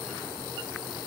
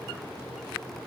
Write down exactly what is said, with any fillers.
(no speech)